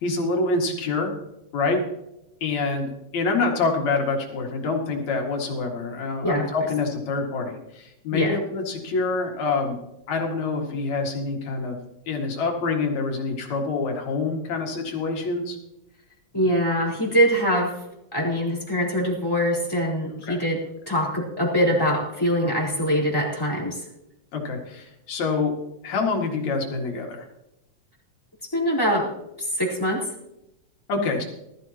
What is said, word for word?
he's a little insecure, right? And and I'm not talking bad about your boyfriend. Don't think that whatsoever. Uh, Yeah, I'm of talking course. as the third party. Maybe a Yeah. little insecure. Um, I don't know if he has any kind of in his upbringing there was any trouble at home kind of situations. Yeah, he did have I mean, his parents were divorced, and he Okay. did talk a a bit about feeling isolated at times. Okay. So how long have you guys been together? It's been about six months. Okay.